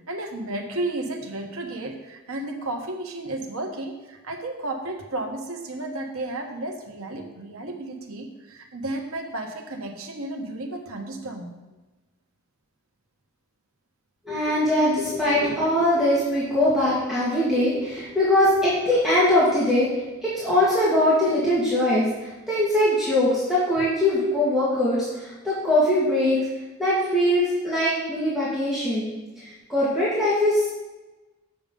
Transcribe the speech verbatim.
And if Mercury isn't retrograde and the coffee machine is working, I think corporate promises, you know, that they have less reali- reliability than my Wi-Fi connection, you know, during a thunderstorm. And uh, despite all this, we go back every day because at the end of the day, it's also about the little joys, the inside jokes, the quirky co workers, the coffee breaks that feels like mini vacation. Corporate life is